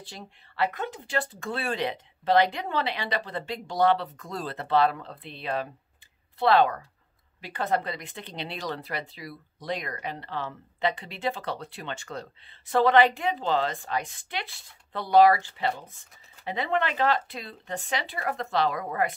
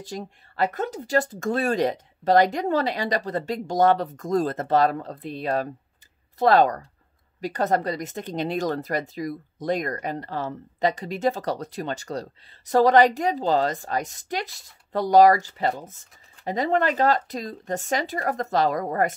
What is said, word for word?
I could have just glued it, but I didn't want to end up with a big blob of glue at the bottom of the um, flower, because I'm going to be sticking a needle and thread through later, and um, that could be difficult with too much glue. So what I did was I stitched the large petals, and then when I got to the center of the flower, where I